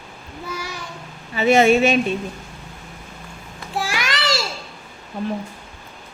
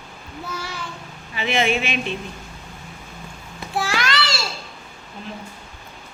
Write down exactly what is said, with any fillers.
అది అది ఇదేంటి ఇది అమ్మో